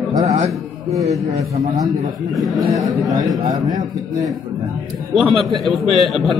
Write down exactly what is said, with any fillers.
sir आज के समाधान दिवस में कितने अधिकारी गायब हैं और कितने वो हम अपने उसमें भर